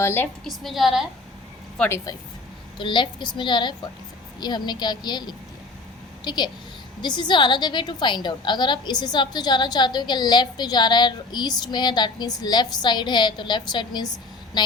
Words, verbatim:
Left किस में जा रहा है, फोर्टी फाइव, तो लेफ़्ट किस में जा रहा है, फोर्टी फाइव। ये हमने क्या किया है, लिख दिया, ठीक है। This is another way to find out. अगर आप इस हिसाब से जाना चाहते हो कि लेफ़्ट जा रहा है, ईस्ट में है, दैट मीन्स लेफ़्ट साइड है, तो लेफ़्ट साइड मीन्स